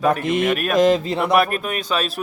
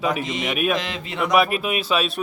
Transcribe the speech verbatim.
ਤੁਹਾਡੀ ਜ਼ਿੰਮੇਵਾਰੀ ਆ। ਬਾਕੀ ਤੁਸੀਂ ਸਾਈ